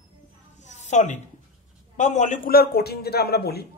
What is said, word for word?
solid বা molecular কঠিন যেটা আমরা বলি